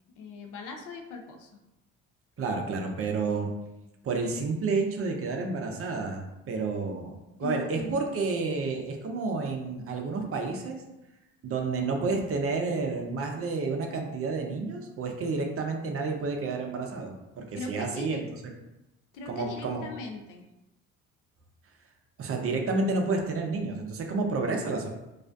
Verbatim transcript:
Eh, balazo y Peposo. Claro, claro, pero por el simple hecho de quedar embarazada, pero, a ver, es porque es como en algunos países donde no puedes tener más de una cantidad de niños, o es que directamente nadie puede quedar embarazado, porque Creo si es que así, sí, entonces, creo que ¿cómo, cómo? directamente. O sea, directamente no puedes tener niños, entonces, ¿cómo progresa la sociedad?